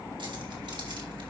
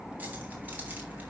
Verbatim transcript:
(no speech)